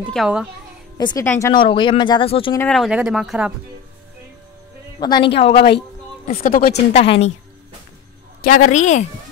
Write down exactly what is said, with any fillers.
क्या होगा, इसकी टेंशन और हो गई। अब मैं ज़्यादा सोचूंगी ना मेरा हो जाएगा दिमाग ख़राब, पता नहीं क्या होगा भाई। इसका तो कोई चिंता है नहीं। क्या कर रही है?